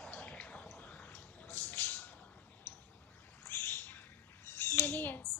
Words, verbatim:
Jadi yes.